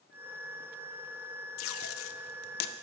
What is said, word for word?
(no speech)